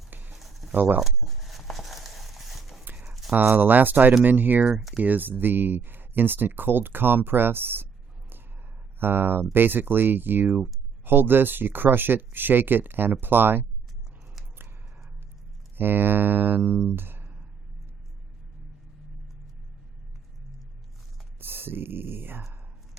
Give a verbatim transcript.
Oh well. Uh, the last item in here is the instant cold compress. Uh, basically, you hold this, you crush it, shake it, and apply. And let's see.